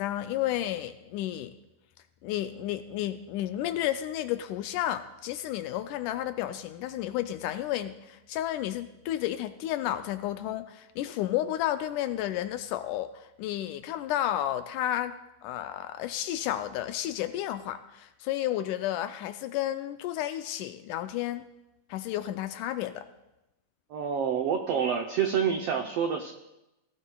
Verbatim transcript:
张，因为你你你你你面对的是那个图像，即使你能够看到他的表情，但是你会紧张，因为相当于你是对着一台电脑在沟通，你抚摸不到对面的人的手，你看不到他呃细小的细节变化，所以我觉得还是跟坐在一起聊天还是有很大差别的。哦，我懂了。其实你想说的是。